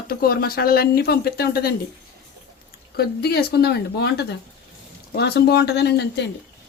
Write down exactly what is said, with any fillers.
మొత్తం కూర మసాలాలు అన్నీ పంపిస్తూ ఉంటుందండి. కొద్దిగా వేసుకుందామండి, బాగుంటుంది, వాసన బాగుంటుందనండి, అంతే అండి.